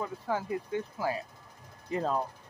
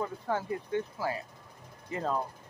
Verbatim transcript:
before the sun hits this plant, you know.